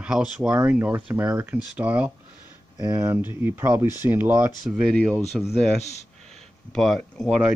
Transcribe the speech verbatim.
house wiring, North American style, and you've probably seen lots of videos of this, but what I